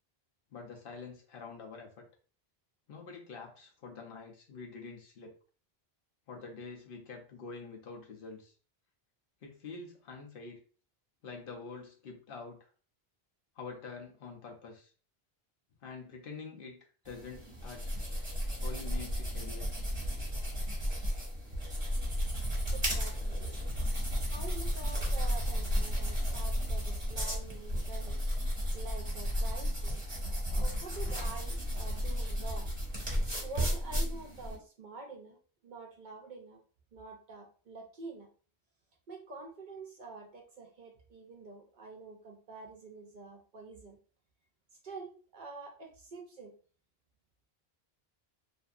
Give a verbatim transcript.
but the silence around our effort. Nobody claps for the nights we didn't sleep, for the days we kept going without results. It feels unfair, like the world skipped out our turn on purpose. And pretending it doesn't hurt only makes it heavier. Exactly. I look at uh, sometimes how that is blindly running like a crisis. Or what did I uh, do wrong? Was I not uh, smart enough, not loud enough, not uh, lucky enough? My confidence uh, takes a hit even though I know comparison is a poison. Still, uh, it seeps in.